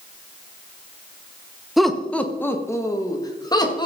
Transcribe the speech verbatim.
(no speech)